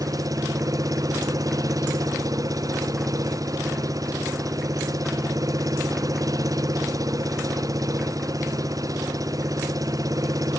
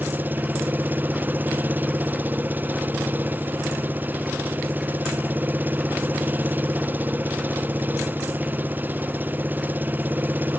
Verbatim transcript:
(no speech)